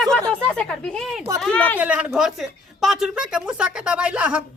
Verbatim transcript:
दोसर से कर बिहीन कथि ल के ले हन घर से पाँच रुपया के मुसा के दवाई ला हम